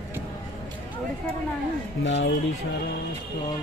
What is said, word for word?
ओडिशार नाही ना ओडिशार